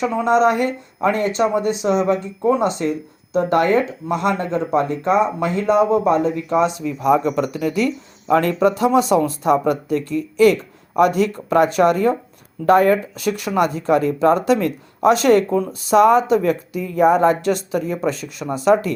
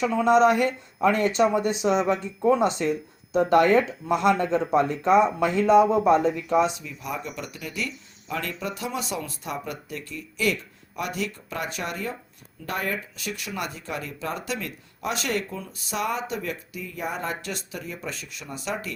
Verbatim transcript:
होणार आहे आणि याच्यामध्ये सहभागी कोण असेल तर डायट महानगरपालिका, महिला व बालविकास विभाग प्रतिनिधी आणि प्रथम संस्था प्रत्येकी एक अधिक प्राचार्य, डायट शिक्षणाधिकारी प्राथमिक असे एकूण सात व्यक्ती या राज्यस्तरीय प्रशिक्षणासाठी